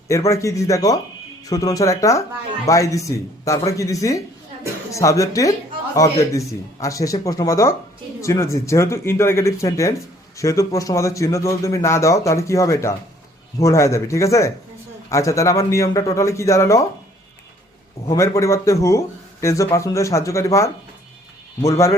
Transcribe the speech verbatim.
এরপরে কি দিছি দেখো, সূত্র অনুসারে একটা বাই দিছি, তারপরে কি দিছি সাবজেক্টিভ অবজেক্ট দিছি, আর শেষে প্রশ্নবোধক চিহ্ন দিছি। যেহেতু ইন্টারোগেটিভ সেন্টেন্স সেহেতু প্রশ্নবোধক চিহ্ন যদি তুমি না দাও তাহলে কি হবে, এটা ভুল হয়ে যাবে, ঠিক আছে। আচ্ছা, তাহলে আমার নিয়মটা টোটালি কি দাঁড়ালো, হোমের পরিবর্তে হু, টেন্স অফ পার্সন সাহায্যকারী ভার্ব, মূল ভার্বের